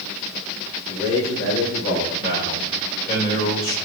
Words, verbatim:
Raise that is the ball. Now, and there will